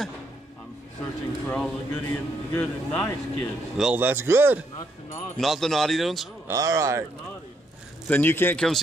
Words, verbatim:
I'm searching for all the goody and good and nice kids. Well, that's good. Not the naughty. Not the naughty ones? No, all right. Then you can't come see